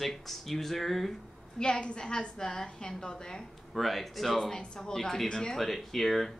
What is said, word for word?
six user. Yeah, because it has the handle there. Right, so is nice to hold you could even to. put it here